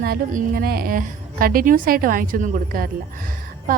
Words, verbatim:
എന്നാലും ഇങ്ങനെ കണ്ടിന്യൂസ് ആയിട്ട് വാങ്ങിച്ചൊന്നും കൊടുക്കാറില്ല. അപ്പോൾ